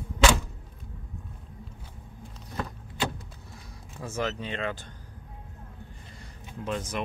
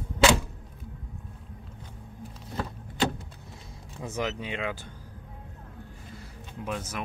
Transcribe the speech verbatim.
Задній ряд без